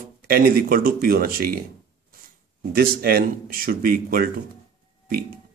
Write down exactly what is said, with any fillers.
n is equal to P होना चाहिए. This n should be equal to p.